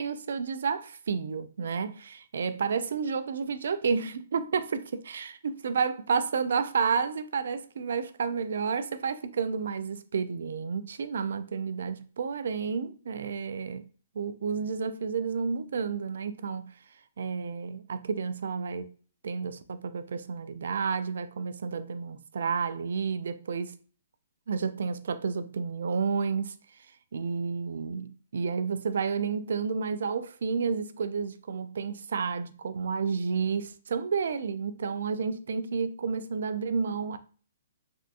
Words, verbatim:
tem o seu desafio, né? É, parece um jogo de videogame, porque você vai passando a fase, parece que vai ficar melhor, você vai ficando mais experiente na maternidade, porém, é, o- os desafios eles vão mudando, né? Então, é, a criança ela vai tendo a sua própria personalidade, vai começando a demonstrar ali, depois ela já tem as próprias opiniões, e, e aí você vai orientando, mas ao fim as escolhas de como pensar, de como agir, são dele. Então a gente tem que ir começando a abrir mão